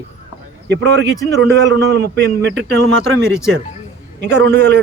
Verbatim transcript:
ఇప్పటివరకు ఇచ్చింది రెండు వేల రెండు వందల ముప్పై ఎనిమిది మెట్రిక్ టన్నులు మాత్రమే మీరు ఇచ్చారు. ఇంకా రెండు వేల